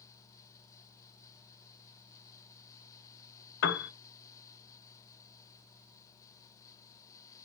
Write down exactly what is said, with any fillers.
(no speech)